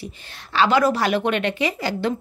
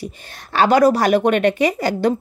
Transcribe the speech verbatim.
আবারও ভালো করে এটাকে একদম